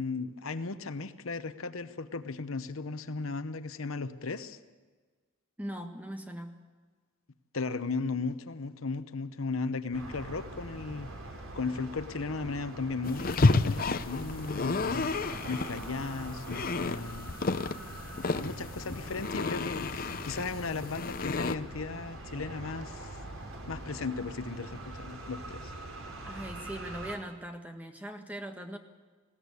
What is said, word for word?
hay mucha mezcla y rescate del folclore. Por ejemplo, no sé si tú conoces una banda que se llama Los Tres. No, no me suena. Te la recomiendo mucho, mucho, mucho, mucho. Es una banda que mezcla el rock con el, con el folclore chileno de manera también muy... muy mezcla jazz, muchas cosas diferentes. Yo creo que quizás es una de las bandas que tiene la identidad chilena más, más presente, por si te interesa escuchar Los Tres. Ay, sí, me lo voy a anotar también. Ya me estoy anotando